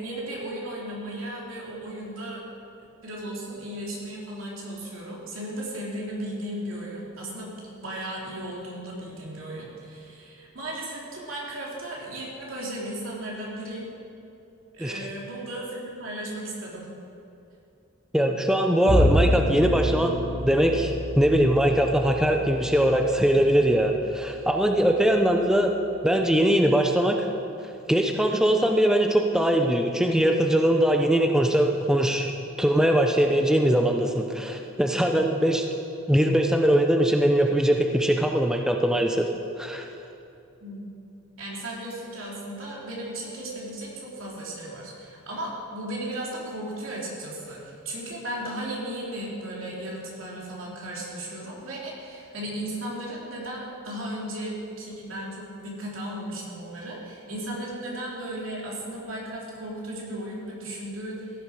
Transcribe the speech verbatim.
Yeni bir oyun oynamaya ve o oyunda biraz olsun iyileşmeye falan çalışıyorum. Senin de sevdiğini bildiğim bir oyun. Aslında bayağı iyi olduğunu da bildiğim bir oyun. Maalesef ki Minecraft'ta yerini başlayan insanlardan biriyim. Ee, bunu da seninle paylaşmak istedim. Ya şu an bu aralar Minecraft yeni başlaman demek ne bileyim Minecraft'a hakaret gibi bir şey olarak sayılabilir ya. Ama di- öte yandan da bence yeni yeni başlamak geç kalmış olsam bile bence çok daha iyi bir duygu. Çünkü yaratıcılığını daha yeni yeni konuştur konuşturmaya başlayabileceğin bir zamandasın. Mesela ben beş bir beşten beri oynadığım için benim yapabileceğim pek bir şey kalmadı Minecraft'ta maalesef. Yani sen diyorsun ki aslında benim için keşfedilecek çok fazla şey var. Ama bu beni biraz da korkutuyor açıkçası. Çünkü ben daha yeni yeni böyle yaratıklarla falan karşılaşıyorum ve hani insanların neden daha önceki ben çok dikkate almamıştım onları. İnsanların neden böyle aslında Minecraft korkutucu bir oyun ve düşündüğü